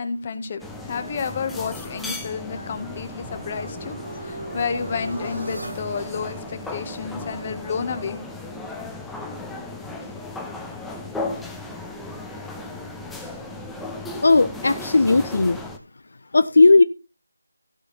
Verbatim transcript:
And friendship. Have you ever watched any film that completely surprised you? Where you went in with uh, low expectations and were blown away? Oh, absolutely. A few